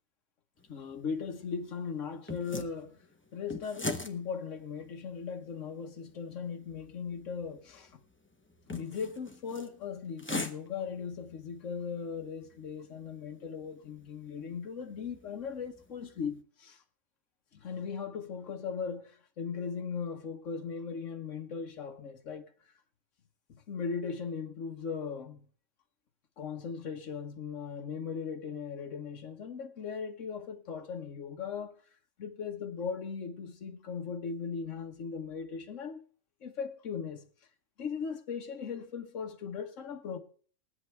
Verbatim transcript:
Uh, better sleeps and natural uh, rest are like important. Like meditation relax the nervous systems and it making it uh, easier to fall asleep. And yoga reduce the physical uh, restless and the mental overthinking, leading to the deep and a restful sleep. And we have to focus our increasing uh, focus, memory, and mental sharpness. Like meditation improves uh, concentrations, m- memory retain- retentions, and the clarity of the thoughts. And yoga prepares the body to sit comfortably, enhancing the meditation and effectiveness. This is especially helpful for students and a pro-